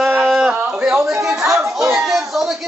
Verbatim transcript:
Okay, all the kids come. All the kids, all the kids.